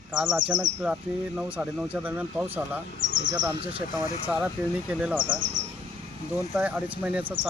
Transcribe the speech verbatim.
काल अचानक रात्री नऊ साडेनऊच्या दरम्यान पाऊस आला. त्याच्यात आमच्या शेतामध्ये चारा पेरणी केलेला होता. दोन ते अडीच महिन्याचा